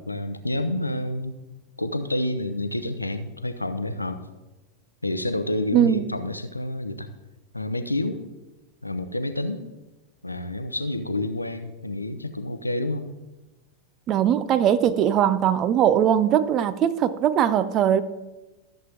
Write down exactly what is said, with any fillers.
là nhóm, a, của công ty này này kia chẳng hạn, thuê phòng này nọ, thì sẽ đầu tư giống như Ừm. phòng nó sẽ có gì ta, à, máy chiếu, à, một cái máy tính và mấy một số dụng cụ liên quan, mình nghĩ chắc cũng ok đúng không? Đúng, cái thế thì chị hoàn toàn ủng hộ luôn, rất là thiết thực, rất là hợp thời.